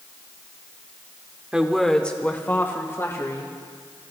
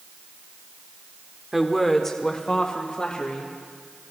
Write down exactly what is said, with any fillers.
Her words were far from flattering.